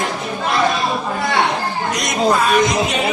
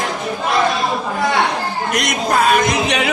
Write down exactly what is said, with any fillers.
一把一点。